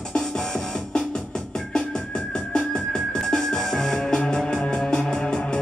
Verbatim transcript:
(no speech)